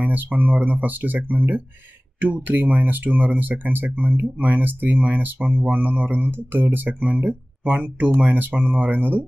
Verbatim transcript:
minus one എന്ന് പറയുന്ന first segment, to three minus two എന്ന് പറയുന്ന second segment, minus three minus one one എന്ന് പറയുന്നത് third segment, one two minus one എന്ന് പറയുന്നത്